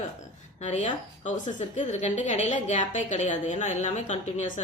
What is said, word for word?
நிறையா ஹவுசஸ் இருக்குது. இது ரெண்டுக்கும் இடையில கேப்பே கிடையாது, ஏன்னா எல்லாமே கண்டினியூஸாக